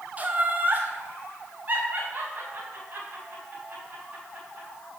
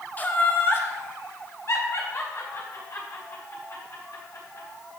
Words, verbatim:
(no speech)